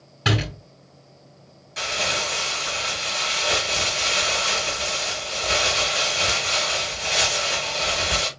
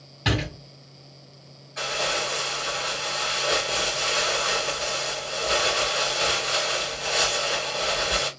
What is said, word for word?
(no speech)